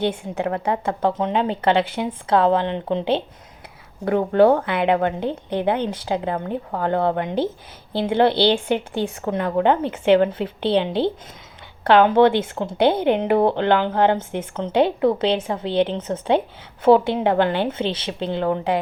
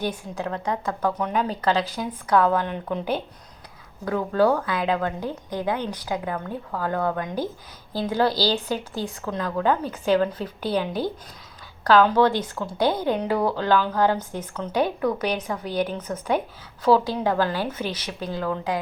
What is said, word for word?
చేసిన తర్వాత తప్పకుండా మీకు కలెక్షన్స్ కావాలనుకుంటే గ్రూప్లో యాడ్ అవ్వండి లేదా ఇన్స్టాగ్రామ్ని ఫాలో అవ్వండి. ఇందులో ఏ సెట్ తీసుకున్నా కూడా మీకు సెవెన్ ఫిఫ్టీ అండి. కాంబో తీసుకుంటే రెండు లాంగ్ హారమ్స్ తీసుకుంటే two pairs of ear rings వస్తాయి. ఫోర్టీన్ డబల్ నైన్ ఫ్రీ షిప్పింగ్లో ఉంటాయి.